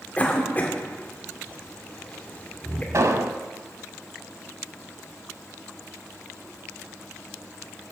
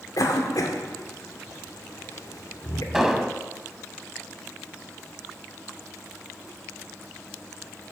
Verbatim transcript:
(no speech)